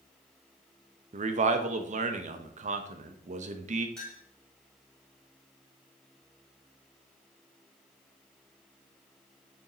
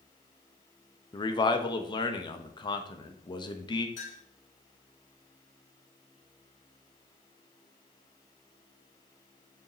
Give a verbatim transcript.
The revival of learning on the continent was indeed